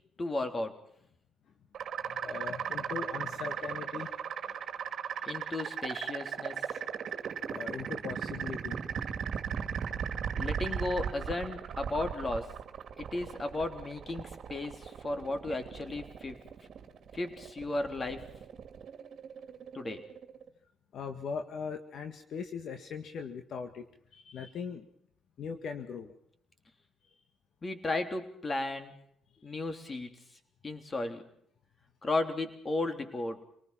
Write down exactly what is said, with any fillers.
To work out. uh, into uncertainty, Into spaciousness. uh, into possibility. Letting go isn't about loss, it is about making space for what you actually fi- fits your life today. Uh, wo- uh, and space is essential. Without it, nothing new can grow. We try to plant new seeds in soil crowded with old report.